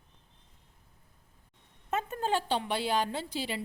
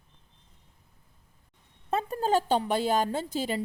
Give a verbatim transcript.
పంతొమ్మిది వందల తొంభై ఆరు నుంచి రెండు